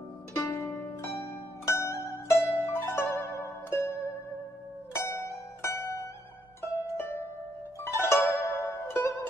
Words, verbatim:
(no speech)